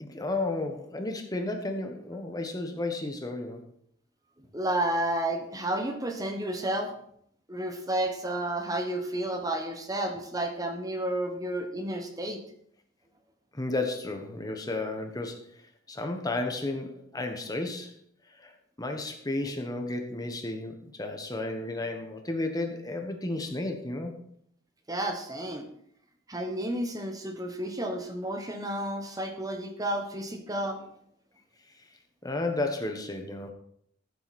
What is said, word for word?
Oh, can you explain that? Can you? Oh, why so? Why seesaw? You know? Like how you present yourself reflects uh, how you feel about yourself. It's like a mirror of your inner state. Mm, that's true because uh, because sometimes when I'm stressed, my space, you know, get messy. Just so I, when I'm motivated, everything is neat, you know. Yeah, same. Hygiene isn't superficial, it's emotional, psychological, physical. Uh, that's well said, you know.